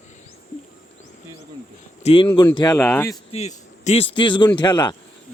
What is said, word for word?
तीन गुंठ्याला तीस तीस तीस तीस गुंठ्याला